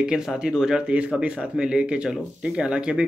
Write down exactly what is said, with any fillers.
लेकिन साथ ही दो हज़ार तेईस का भी साथ में लेके चलो, ठीक है। हालांकि अभी